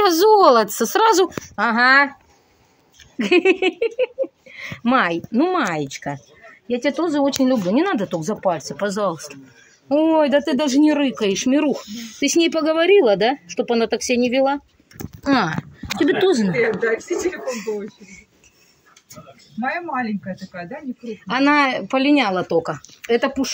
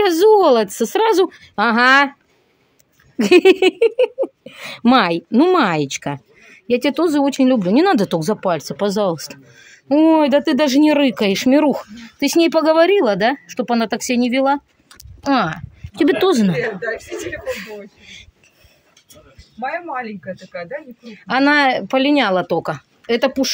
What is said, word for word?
Золотце, сразу... Ага. Май, ну, Маечка, я тебя тоже очень люблю. Не надо только за пальцы, пожалуйста. Ой, да ты даже не рыкаешь, Мирух. Ты с ней поговорила, да? Чтоб она так себя не вела? А, тебе тоже надо. Моя маленькая такая, да, не крупная. Она полиняла только. Это пуш.